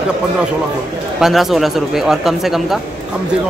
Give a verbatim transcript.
पंद्रह सोलह सौ पंद्रह सोलह सौ रुपये। और कम से कम का? कम से कम